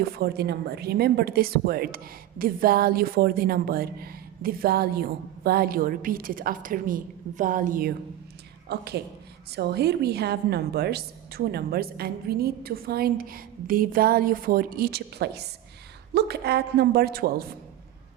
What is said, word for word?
for the number. Remember this word, the value for the number. The value, value, repeat it after me, value. Okay, so here we have numbers, two numbers, and we need to find the value for each place. Look at number twelve.